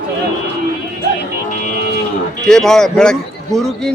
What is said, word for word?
কে ভাড়া বেড়া গরু কি